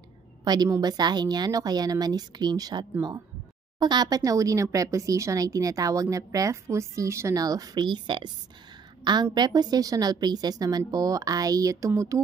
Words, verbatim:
Pwede mong basahin yan o kaya naman i-screenshot mo. Pang-apat na uri ng preposition ay tinatawag na prepositional phrases. Ang prepositional phrases naman po ay tumutukoy